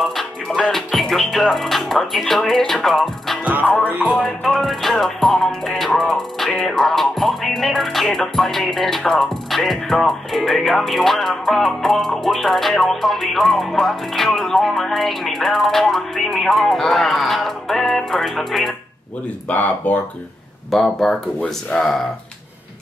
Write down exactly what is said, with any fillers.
You better keep your step, or get your head took off. I'm recording through the telephone on dead row, dead row. Most these niggas scared to fight, they dead soft, dead soft. They got me wearing Bob Parker, wish I had on some V-Long. Prosecutors wanna hang me, they don't wanna see me home. Ah. I'm not a bad person, Peter. What is Bob Barker? Bob Barker was, uh...